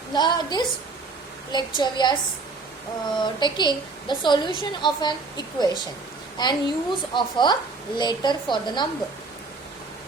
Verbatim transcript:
Now this lecture we are uh, taking the solution of an equation and use of a letter for the number.